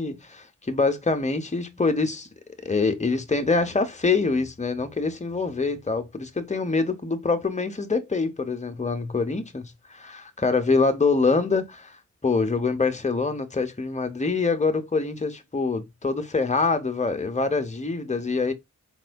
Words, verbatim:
que basicamente, tipo, eles, é, eles tendem a achar feio isso, né? Não querer se envolver e tal. Por isso que eu tenho medo do próprio Memphis Depay, por exemplo, lá no Corinthians. O cara veio lá da Holanda, pô, jogou em Barcelona, Atlético de Madrid, e agora o Corinthians, tipo, todo ferrado, va- várias dívidas, e aí